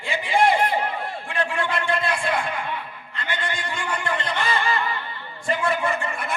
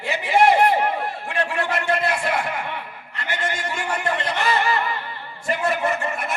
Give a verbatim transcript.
এবিলে গুলো গুলো বান্ধব আছে আমি যদি গুলো বান্ধব হয়ে যাব সে মোর বড়